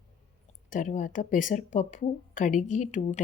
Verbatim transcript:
తర్వాత పెసరపప్పు కడిగి టూ